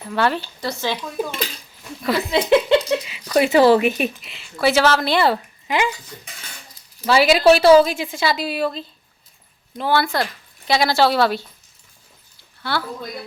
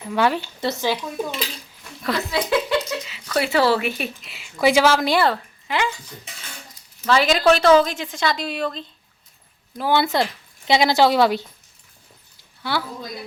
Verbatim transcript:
भाभी तुझसे कोई तो होगी कोई तो होगी कोई जवाब नहीं है अब है भाभी कह रही कोई तो होगी जिससे शादी हुई होगी नो आंसर क्या कहना चाहोगी भाभी हाँ